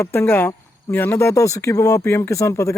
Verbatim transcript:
వ్యాప్తంగా ఈ అన్నదాత సుఖీభవ పీఎం కిసాన్ పథకం